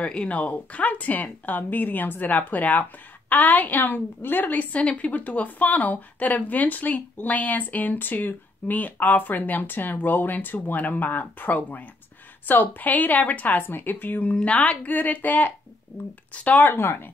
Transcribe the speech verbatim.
you know, content uh, mediums that I put out, I am literally sending people through a funnel that eventually lands into me offering them to enroll into one of my programs. So paid advertisement, if you're not good at that, start learning.